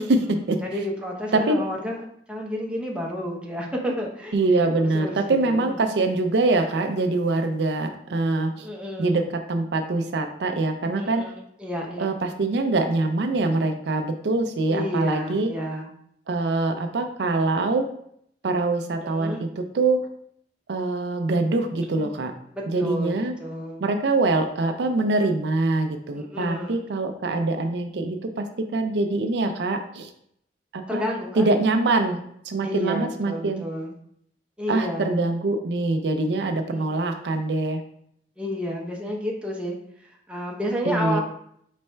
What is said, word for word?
Jadi diprotes kan sama Tapi warga, "Jangan gini-gini," baru dia Iya benar, tapi bersih-bersih. memang kasihan juga ya Kak, jadi warga, eee, di Mhm. dekat tempat wisata ya, karena kan, Mhm, iya iya. eee, pastinya nggak nyaman ya mereka, betul sih, Iya apalagi, iya. eee, apa, kalau para wisatawan Mhm. itu tuh, eee, gaduh gitu loh Kak. Betul Jadinya betul. mereka well eee, apa, menerima gitu, Mhm. tapi kalau keadaannya kayak gitu pasti kan jadi ini ya Kak, apa, Terganggu kan? tidak nyaman, semakin Iya, lama betul semakin betul. ah, Iya. terganggu nih, jadinya ada Mhm. penolakan deh. Iya, biasanya gitu sih. Eee, biasanya awal Iya.